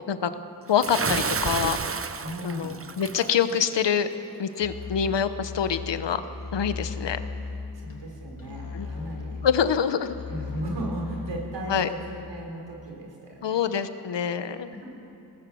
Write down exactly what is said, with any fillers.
なんか、怖かったりとか、あの、うん。めっちゃ記憶してる道に迷ったストーリーっていうのはないですね。うん。かなりもう絶対はい。絶命の時でしたよね。そうですね。